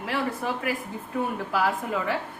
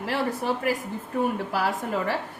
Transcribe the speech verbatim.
ஒரு சர்ப்ரைஸ் கிஃப்ட்டும் உண்டு பார்சலோட.